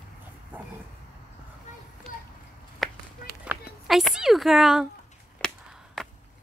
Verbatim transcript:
I see you, girl.